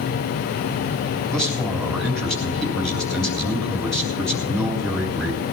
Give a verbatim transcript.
Thus far, our interest in heat resistance has uncovered secrets of no very great